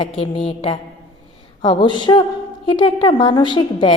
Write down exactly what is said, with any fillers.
থাকে মেয়েটা। অবশ্য এটা একটা মানসিক ব্যাধি।